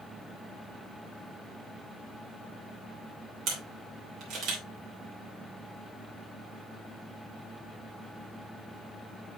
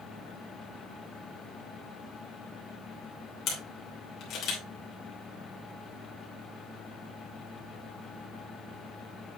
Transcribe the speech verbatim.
(no speech)